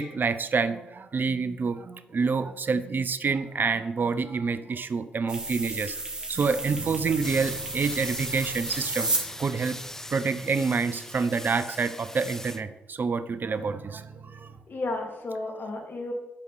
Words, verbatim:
lifestyle, leading to low self-esteem and body image issue among teenagers. So, enforcing real age verification system could help protect young minds from the dark side of the internet. So, what you tell about this? Yeah, so uh, you